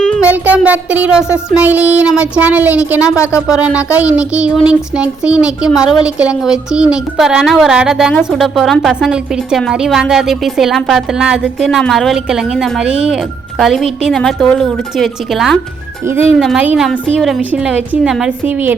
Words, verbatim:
Welcome back three roses smiley. நம்ம சேனலில் இன்றைக்கி என்ன பார்க்க போகிறோன்னாக்கா, இன்றைக்கி ஈவினிங் ஸ்நாக்ஸு இன்றைக்கி மரவள்ளி கிழங்கு வச்சு இன்றைக்கி பரான ஒரு அடை தாங்க சுட போகிறோம். பசங்களுக்கு பிடிச்ச மாதிரி வாங்க அதை எப்படி செய்யலாம் பார்த்துலாம். அதுக்கு நான் மரவள்ளி கிழங்கு இந்த மாதிரி கழுவிட்டு இந்த மாதிரி தோல் உடித்து வச்சுக்கலாம். இது இந்த மாதிரி நம்ம சீவிர மிஷினில் வச்சு இந்த மாதிரி சீவி